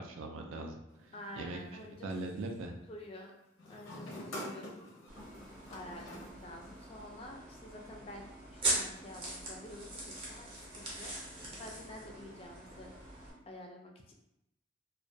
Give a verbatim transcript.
karşılaman lazım. Yemek bir Aynen şekilde hocam halledilir de. tutuyor. Önce tutuyor. Ayarlamak lazım. Sonra işte zaten ben şu anki yaptıkları yürütüyorum. Zaten nerede uyuyacağımızı ayarlamak için